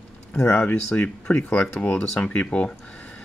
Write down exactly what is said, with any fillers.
They're obviously pretty collectible to some people.